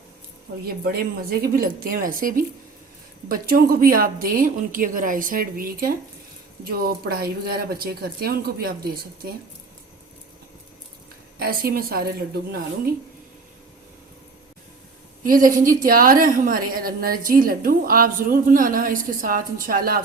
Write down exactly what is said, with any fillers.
और ये बड़े मज़े के भी लगते हैं। वैसे भी बच्चों को भी आप दें, उनकी अगर आई साइड वीक है, जो पढ़ाई वगैरह बच्चे करते हैं, उनको भी आप दे सकते हैं। ऐसे ही मैं सारे लड्डू बना लूँगी। ये देखें जी, तैयार है हमारे एनर्जी लड्डू। आप ज़रूर बनाना, इसके साथ इंशाल्लाह आप